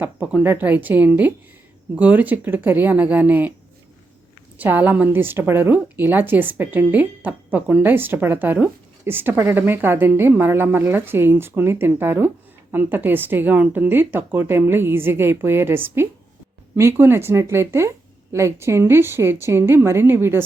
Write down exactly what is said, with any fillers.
తప్పకుండా ట్రై చేయండి. గోరుచిక్కుడు కర్రీ అనగానే చాలామంది ఇష్టపడరు. ఇలా చేసి పెట్టండి, తప్పకుండా ఇష్టపడతారు. ఇష్టపడడమే కాదండి, మరల మరల చేయించుకుని తింటారు. అంత టేస్టీగా ఉంటుంది. తక్కువ టైంలో ఈజీగా అయిపోయే రెసిపీ. మీకు నచ్చినట్లయితే లైక్ చేయండి, షేర్ చేయండి. మరిన్ని వీడియోస్